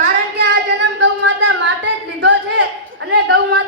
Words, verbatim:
કારણ કે આ જન્મ ગૌ માતા માટે જ લીધો છે અને ગૌ માતા